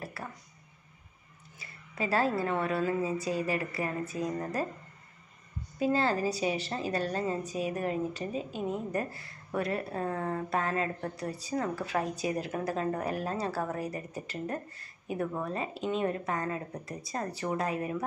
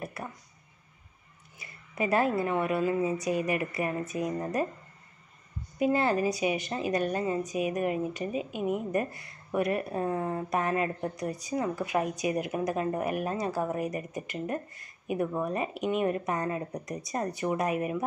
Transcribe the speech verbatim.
എടുക്കാം. അപ്പോൾ ഇതാ ഇങ്ങനെ ഓരോന്നും ഞാൻ ചെയ്തെടുക്കുകയാണ് ചെയ്യുന്നത്. പിന്നെ അതിന് ശേഷം ഇതെല്ലാം ഞാൻ ചെയ്ത് കഴിഞ്ഞിട്ടുണ്ട്. ഇനി ഇത് ഒരു പാൻ അടുപ്പത്ത് വെച്ച് നമുക്ക് ഫ്രൈ ചെയ്തെടുക്കണം. ഇത് കണ്ടോ, എല്ലാം ഞാൻ കവർ ചെയ്തെടുത്തിട്ടുണ്ട് ഇതുപോലെ. ഇനി ഒരു പാൻ അടുപ്പത്ത് വെച്ച് അത് ചൂടായി വരുമ്പോൾ